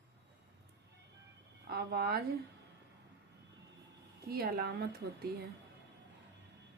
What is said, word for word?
आवाज की अलामत होती है।